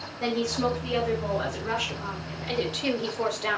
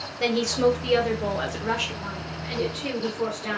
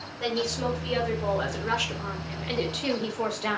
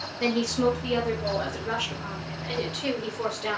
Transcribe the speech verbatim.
Then he smoked the other bull as it rushed upon him, and it too he forced down